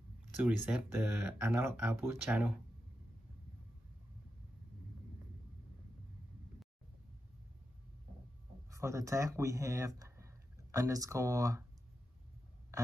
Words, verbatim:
to reset the analog output channel. For the tag, we have underscore